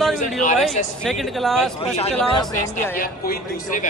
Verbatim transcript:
video भाई, second class first class कोई दूसरे